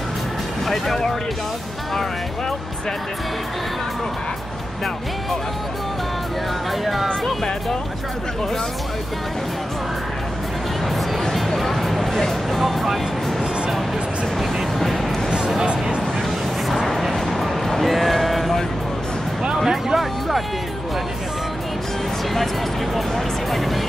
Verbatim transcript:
I know already a dog? Alright, well, send it. Can you not go back? No. Oh, that's cool. Yeah, I, uh... It's not bad, though. I tried that close. I've been like a yeah, they're called prizes, so they're specifically made for it. So this is actually a picture day. Yeah. Well, you, you got, you got damn close. I did get damn close. So am I supposed to do one more to see if I can make